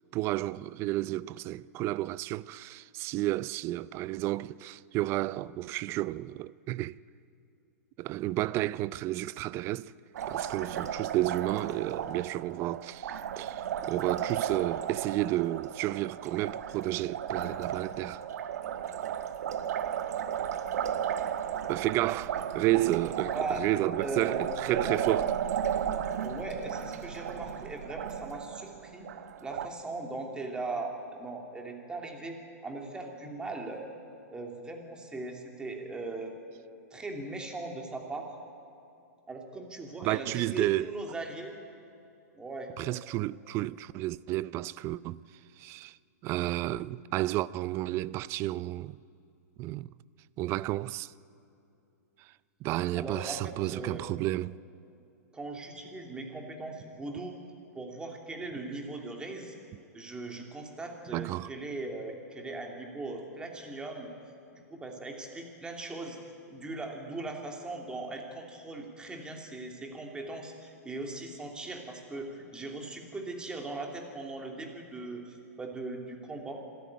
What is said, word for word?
pourra genre réaliser comme ça une collaboration si, heu, si, heu, par exemple, il y aura au futur une, heu, une bataille contre les extraterrestres, parce que nous sommes tous des humains et heu, bien sûr on va on va tous, heu, essayer de survivre quand même pour protéger la la planète Terre. Bah, fais gaffe, Raze, heu, Raze adversaire est très, très forte. Ouais, et c'est ce que j'ai remarqué, et vraiment, ça m'a surpris la façon dont elle a, dont elle est arrivée à me faire du mal. Euh, vraiment, c'est- c'était euh, très méchant de sa part. Alors, comme tu vois, Bah, elle a utilise tué tous des nos alliés. Ouais, presque tous le tous les tous les alliés parce que, heu, Aizo apparemment il est parti en en en vacances. Bah, il y a pas alors en ça fait, pose aucun euh, problème. quand j'utilise mes compétences Voodoo pour voir quel est le niveau de raise, je, je constate euh, D'accord. qu'elle est, euh, qu'elle est à un niveau euh, Platinium. Du coup, bah, ça explique plein de choses, d'où la, d'où la façon dont elle contrôle très bien ses, ses compétences et aussi son tir, parce que j'ai reçu que des tirs dans la tête pendant le début de, bah, de- du combat.